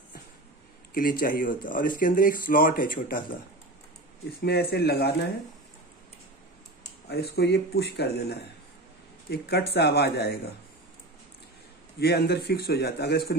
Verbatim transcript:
के लिए चाहिए होता है। और इसके अंदर एक स्लॉट है छोटा सा, इसमें ऐसे लगाना है और इसको ये पुश कर देना है, एक कट सा आवाज आएगा, ये अंदर फिक्स हो जाता है। अगर इसको